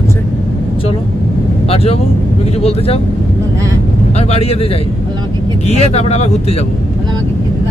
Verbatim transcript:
চলো আর যাবো, তুমি কিছু বলতে চাও? আমি বাড়ি যেতে চাই, গিয়ে তারপরে আবার ঘুরতে যাবো।